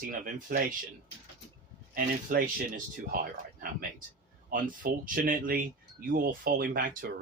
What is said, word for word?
of inflation, and inflation is too high right now, mate. Unfortunately, you all falling back to a